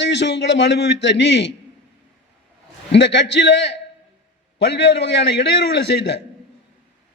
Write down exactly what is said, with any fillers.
பதவி சுகங்களும் அனுபவித்த நீ இந்த கட்சியிலே பல்வேறு வகையான இடையூறுகளை செய்த